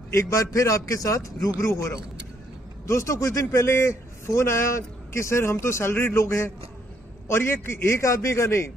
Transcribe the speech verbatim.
एक बार फिर आपके साथ रूबरू हो रहा हूँ। दोस्तों, कुछ दिन पहले फोन आया कि सर हम तो सैलरीड लोग हैं, और ये एक आदमी का नहीं,